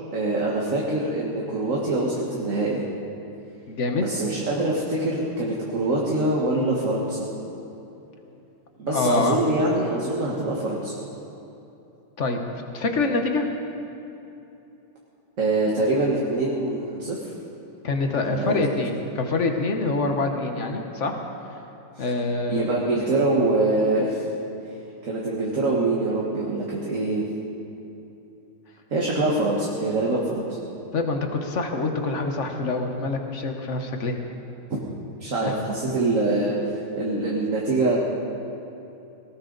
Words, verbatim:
آه، انا فاكر ان كرواتيا وصلت النهائي، جامد. بس مش قادر افتكر كانت كرواتيا ولا فرنسا، بس اه اظن يعني اظن هتبقى فرنسا. طيب، فاكر النتيجة؟ آه، تقريبا اتنين صفر. كانت فرق اتنين. اتنين، كان فرق اتنين، هو أربعة اتنين يعني، صح؟ يبقى آه... انجلترا و كانت انجلترا ومين يا ربي، ولا كانت ايه؟ هي شكلها فرنسا، هي غالبا فرنسا. طيب ما انت كنت صح وقلت كل حاجة صح في الأول، مالك مش شاكك في نفسك ليه؟ مش عارف، حسيت ال... ال... النتيجة